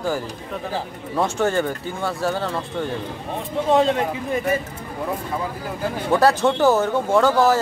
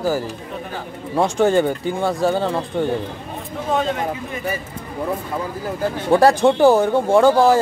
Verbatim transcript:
নষ্ট হয়ে যাবে, তিন মাস যাবে না, নষ্ট হয়ে যাবে। গরম খাবার দিলে ওটা ছোট, এরকম বড় পাওয়া